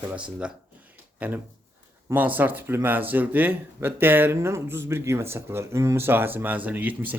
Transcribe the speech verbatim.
mərtəbəsində. Yəni mansard tipli mənzildir və dəyərindən ucuz bir qiymət satılır. Ümumi sahəsi mənzilin yetmiş